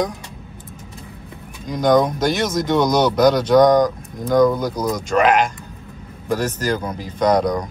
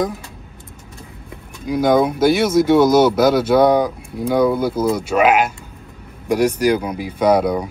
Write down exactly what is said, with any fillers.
You know, they usually do a little better job. You know, look a little dry, but it's still gonna be fire though.